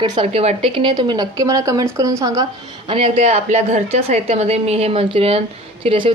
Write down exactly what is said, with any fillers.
सारखे वाटते की नाही तुम्ही नक्की मला कमेंट्स करून सांगा। आणि अगदी आपल्या घरच्या साहित्यामध्ये मी हे मंचुरियनची रेसिपी